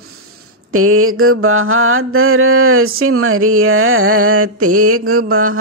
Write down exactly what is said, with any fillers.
Tegh Bahadur सिमरियै Tegh Bahadur